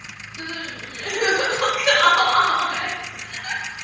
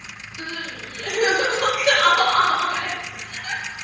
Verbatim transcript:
(no speech)